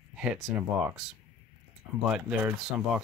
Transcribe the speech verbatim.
hits in a box. But there are some boxes